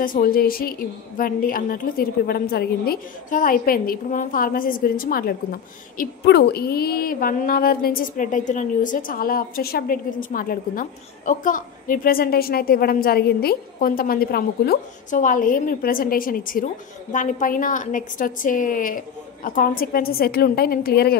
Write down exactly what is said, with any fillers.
Hold చేసి ఇవ్వండి అన్నట్లు తీర్పు ఇవ్వడం జరిగింది. సో అది అయిపోయింది. ఇప్పుడు మనం ఫార్మసీస్ గురించి మాట్లాడుకుందాం. ఇప్పుడు ఈ వన్ అవర్ నుంచి స్ప్రెడ్ అవుతున్న న్యూస్ చాలా ఫ్రెష్ అప్డేట్ గురించి మాట్లాడుకుందాం. ఒక రిప్రజెంటేషన్ అయితే ఇవ్వడం జరిగింది కొంతమంది ప్రముఖులు. సో వాళ్ళు ఏం రిప్రజెంటేషన్ ఇచ్చిరు, దానిపైన నెక్స్ట్ వచ్చే కాన్సిక్వెన్సెస్ ఎట్లుంటాయి నేను క్లియర్గా